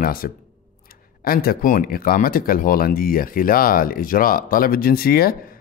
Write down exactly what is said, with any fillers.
مناسب أن تكون إقامتك الهولندية خلال إجراء طلب الجنسية